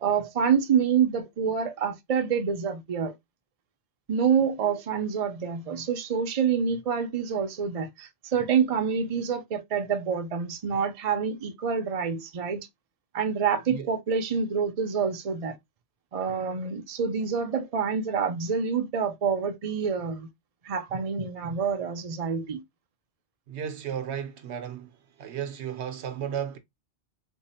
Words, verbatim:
Uh, funds mean the poor after they disappear. No uh, funds are there for. So social inequality is also there. Certain communities are kept at the bottoms, not having equal rights, right? And rapid Yeah. population growth is also there. Um, so these are the points that absolute uh, poverty uh, happening in our uh, society. Yes, you're right, madam. Uh, yes, you have summed up